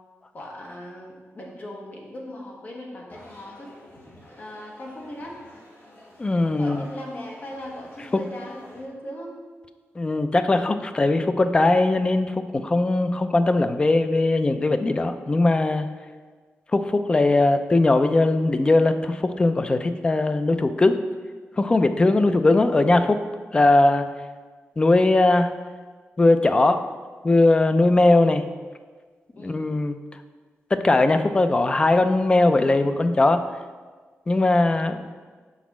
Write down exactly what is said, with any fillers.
có bận rộn đến mức mà họ quên mất bản thân họ chứ. À, còn không thì đó ừ. Có làm đẹp hay là có thích Phúc ra đúng không? Ừ, chắc là không, tại vì Phúc con trai cho nên Phúc cũng không không quan tâm lắm về về những cái vấn đề đó, nhưng mà Phúc Phúc là từ nhỏ bây giờ đến giờ là Phúc thường có sở thích là nuôi thú cưng. Không không biết Thương có nuôi thú cưng không? Ở nhà Phúc là nuôi uh, vừa chó vừa nuôi mèo này. Ừm, tất cả ở nhà Phúc là có hai con mèo với lại một con chó, nhưng mà